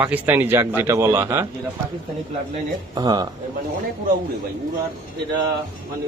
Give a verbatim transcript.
পাকিস্তানি জাগ যেটা বলা, হ্যাঁ যেটা পাকিস্তানি ব্লাড লাইনের, হ্যাঁ মানে অনেক উড়া উড়ে ভাই, উড়ার এটা মানে